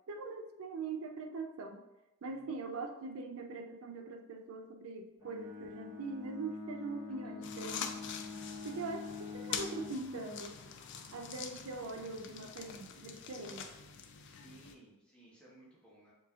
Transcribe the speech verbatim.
Pelo menos foi a minha interpretação. Mas assim, eu gosto de ver a interpretação de outras pessoas sobre coisas que eu já vi, mesmo que sejam opiniões diferentes. Porque eu acho que você acaba me pintando. Às vezes eu olho de uma coisa diferente. Sim, sim, isso é muito bom, né?